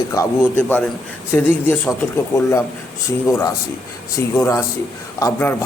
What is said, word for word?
কাবু হতে পারেন, সেদিক দিয়ে সতর্ক করলাম সিংহ রাশি। সিংহ রাশি আপনার